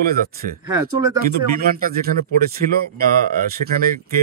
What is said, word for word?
চলে যাচ্ছে, হ্যাঁ চলে যাচ্ছে, কিন্তু বিমানটা যেখানে পড়েছিল বা সেখানে কে